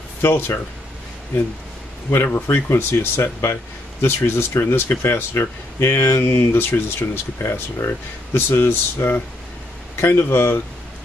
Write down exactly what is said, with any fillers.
filter in whatever frequency is set by this resistor and this capacitor and this resistor and this capacitor. This is uh, kind of a